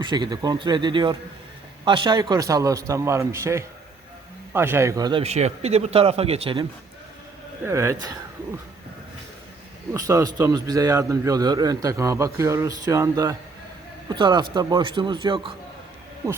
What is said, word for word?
Bu şekilde kontrol ediliyor. Aşağı yukarı salla ustam, var mı bir şey? Aşağı yukarıda bir şey yok. Bir de bu tarafa geçelim. Evet. Usta ustamız bize yardımcı oluyor. Ön takıma bakıyoruz şu anda. Bu tarafta boşluğumuz yok.